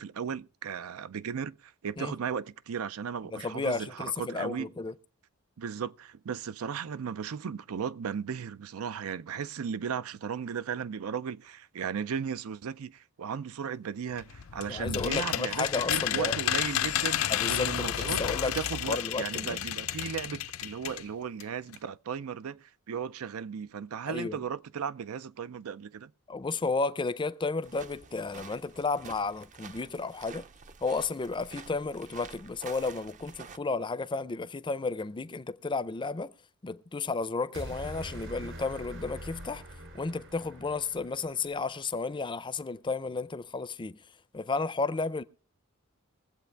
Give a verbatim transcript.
في الاول كبيجنر هي بتاخد امم. معايا وقت كتير عشان انا ما ده ببقاش طبيعي حافظ عشان انت لسه في الحركات الاول قوي. وكده. بالظبط. بس بصراحة لما بشوف البطولات بنبهر بصراحة، يعني بحس اللي بيلعب شطرنج ده فعلا بيبقى راجل يعني جينيوس وذكي وعنده سرعة بديهة، يعني عايز علشان اقول لك بيلعب كمان لعبات حاجه كتير اصلا في وقت ده. قليل جدا. آه، بالظبط كنت لسه والبطولات اقول لك بتاخد حوار وقت، الوقت يعني بقى ده. بيبقى فيه لعبة اللي هو اللي هو الجهاز بتاع التايمر ده بيقعد شغال بيه. فانت هل انت ايوه. جربت تلعب بجهاز التايمر ده قبل كده؟ او بص، هو كده كده التايمر ده بت... لما انت بتلعب مع على الكمبيوتر او حاجه، هو اصلا بيبقى فيه تايمر اوتوماتيك. بس هو لما بتكون في بطوله ولا حاجه فعلا بيبقى فيه تايمر جنبيك، انت بتلعب اللعبه بتدوس على زرار كده معين عشان يبقى التايمر اللي قدامك يفتح، وانت بتاخد بونص مثلا سي عشر ثواني على حسب التايمر اللي انت بتخلص فيه. فعلا الحوار لعب